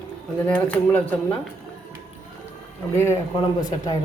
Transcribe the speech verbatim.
கொஞ்சம் நேரம் சிம்மில் வச்சோம்னா அப்படியே குழம்பு செட் ஆகிடும்.